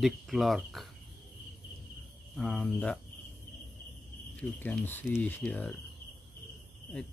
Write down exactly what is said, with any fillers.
Dick Clark, and uh, you can see here